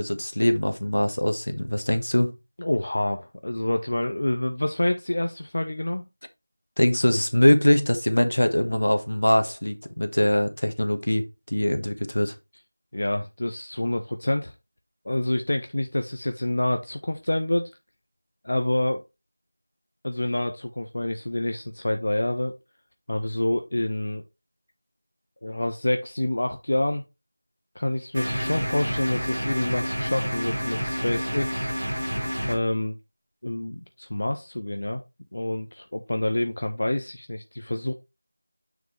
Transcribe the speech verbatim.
so das Leben auf dem Mars aussehen? Was denkst du? Oha, also warte mal, äh, was war jetzt die erste Frage genau? Denkst du, es ist möglich, dass die Menschheit irgendwann mal auf dem Mars fliegt mit der Technologie, die entwickelt wird? Ja, das zu hundert Prozent. Also ich denke nicht, dass es jetzt in naher Zukunft sein wird, aber, also in naher Zukunft meine ich so die nächsten zwei, drei Jahre, aber so in ja, sechs, sieben, acht Jahren kann ich es mir schon vorstellen, dass es irgendwas schaffen wird mit SpaceX, ähm, im, zum Mars zu gehen, ja. Und ob man da leben kann, weiß ich nicht. Die versuchen